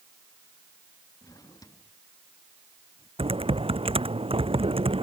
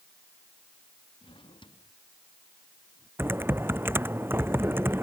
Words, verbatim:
(no speech)